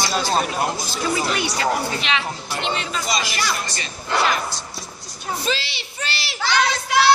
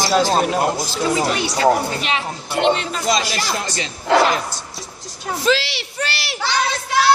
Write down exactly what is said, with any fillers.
guys going now? What's going on? Please step on me? Yeah. Can you move back? Right, let's start again. Three, three.